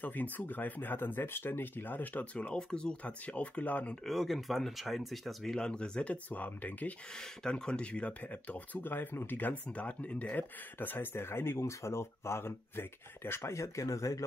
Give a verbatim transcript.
auf ihn zugreifen. Er hat dann selbstständig die Ladestation aufgesucht, hat sich aufgeladen und irgendwann scheint sich das W L A N resettet zu haben, denke ich. Dann konnte ich wieder per App drauf zugreifen und die ganzen Daten in der App, das heißt der Reinigungsverlauf, waren weg. Der speichert generell, glaube